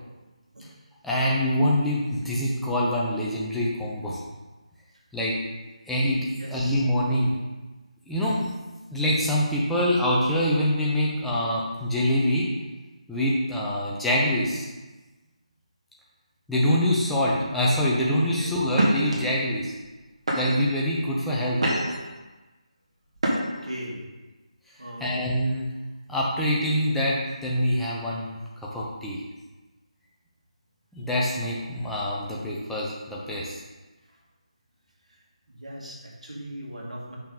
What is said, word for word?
And you won't believe this is called one legendary combo. Like, and it early morning. You know, like some people out here even they make uh, jalebi with uh, jaggeries. They don't use salt. Uh, sorry, they don't use sugar. They use jaggeries. That will be very good for health. Okay. Um, And after eating that, then we have one cup of tea. That's make um, the breakfast the best. yes, actually, one of my